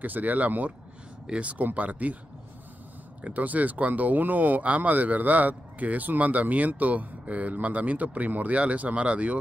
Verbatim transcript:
que sería el amor, es compartir. Entonces, cuando uno ama de verdad, que es un mandamiento, el mandamiento primordial es amar a Dios.